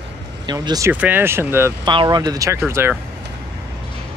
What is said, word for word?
you know, just your finish and the final run to the checkers there.